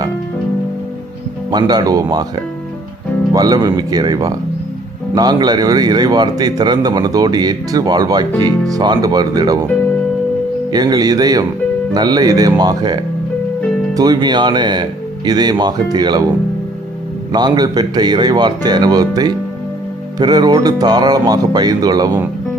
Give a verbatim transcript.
மன்றாடுவோமாக. வல்லமை மிக்க இறைவா, நாங்கள் அனைவரும் இறைவார்த்தை திறந்த மனதோடு ஏற்று வாழ்வாக்கி சான்று பகிர்ந்திடவும் எங்கள் இதயம் நல்ல இதயமாக, தூய்மையான இதயமாக திகழவும் நாங்கள் பெற்ற இறைவார்த்தை அனுபவத்தை பிறரோடு தாராளமாக பகிர்ந்து கொள்ளவும்